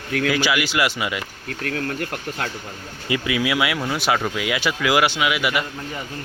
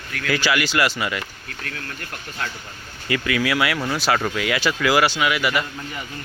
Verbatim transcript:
Premium हे चाळीसला असणार आहे. ही प्रीमियम म्हणजे फक्त साठ रुपयाला. ही प्रीमियम आहे म्हणून साठ रुपये. याच्यात फ्लेवर असणार आहे दादा म्हणजे अजून